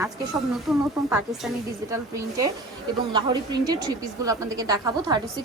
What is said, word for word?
আজকে সব নতুন নতুন পাকিস্তানি ডিজিটাল প্রিন্টের এবং লাহোরি প্রিন্টের থ্রি পিসগুলো আপনাদেরকে দেখাবো। থার্টি